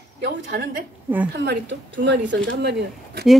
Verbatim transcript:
여우 자는데? 응. 한 마리 또? 두 마리 있었는데 한 마리는. 얘